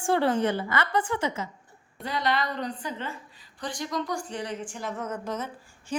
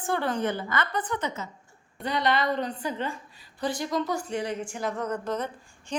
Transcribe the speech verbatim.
सोडून गेलं आपच होतं का. झालं आवरून सगळं, फरशी पण पुसली लगेच ह्याला बघत बघत.